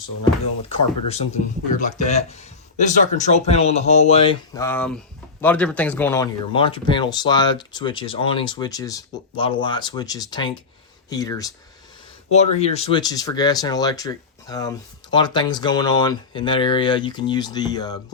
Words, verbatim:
so we're not dealing with carpet or something weird like that. This is our control panel in the hallway. Um, a lot of different things going on here. Monitor panel, slide switches, awning switches, a lot of light switches, tank heaters, water heater switches for gas and electric. Um, a lot of things going on in that area. You can use the uh,